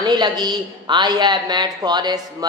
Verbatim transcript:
आने लगी, I have met forest